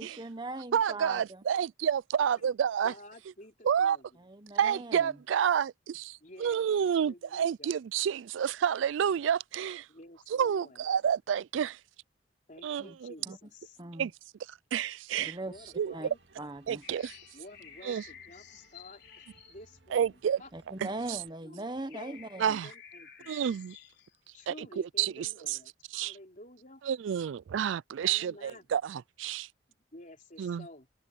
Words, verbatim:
Your name, oh, God, Father. Thank you, Father God. God Ooh, thank you, God. Yes. Mm, thank you, Jesus. Hallelujah. Yes, oh, God, I thank you. Thank mm. you, Jesus. Thanks, God. Bless your name, Father. Thank you. What a way to jumpstart this week. Thank you. Amen, amen, amen. Uh, mm. Thank you, Jesus. Hallelujah. Mm. Ah, bless your name, God. Yes, it's mm. so.